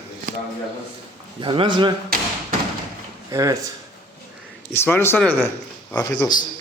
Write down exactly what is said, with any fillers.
İsmail gelmez. Gelmez mi? Evet. İsmail Usta nerede? Afiyet olsun.